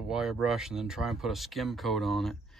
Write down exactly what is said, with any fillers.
wire brush and then try and put a skim coat on it.